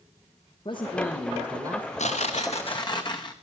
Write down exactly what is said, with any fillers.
Quasi due anni, tra l'altro.